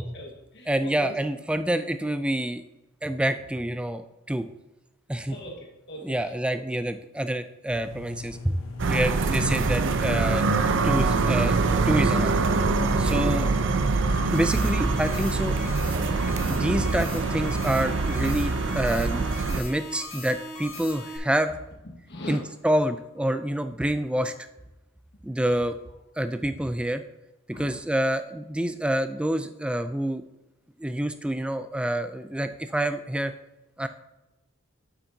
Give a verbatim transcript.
And yeah, and further it will be uh, back to, you know, two. Yeah, like the other other uh, provinces where they said that uh, two is uh, two is enough. So basically, I think so. These type of things are really uh, the myths that people have installed or, you know, brainwashed the uh, the people here, because uh, these uh, those uh, who used to, you know, uh, like if I am here,